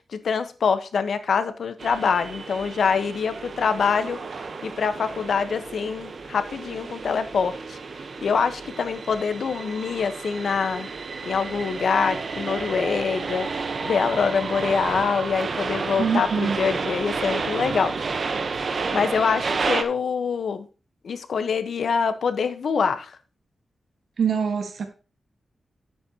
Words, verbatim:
de transporte da minha casa para o trabalho. Então eu já iria para o trabalho e para a faculdade assim, rapidinho com o teleporte. E eu acho que também poder dormir assim na, em algum lugar, tipo Noruega, ver a aurora boreal e aí poder voltar pro dia a dia ia ser muito legal. Mas eu acho que eu escolheria poder voar. Nossa,